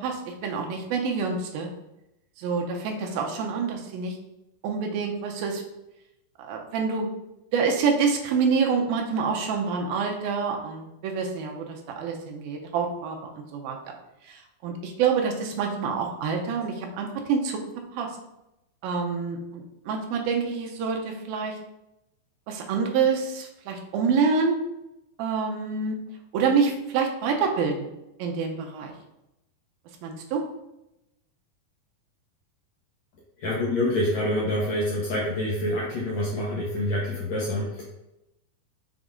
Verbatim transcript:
passt, ich bin auch nicht mehr die Jüngste. So, da fängt das auch schon an, dass die nicht unbedingt, weißt du, es, äh, wenn du, da ist ja Diskriminierung manchmal auch schon beim Alter und wir wissen ja, wo das da alles hingeht, Hautfarbe und so weiter. Und ich glaube, das ist manchmal auch Alter und ich habe einfach den Zug verpasst. Ähm, manchmal denke ich, ich sollte vielleicht was anderes, vielleicht umlernen ähm, oder mich vielleicht weiterbilden in dem Bereich. Was meinst du? Ja, gut möglich, weil man da vielleicht so zeigt, okay, ich will aktiv noch was machen, ich will mich aktiv verbessern.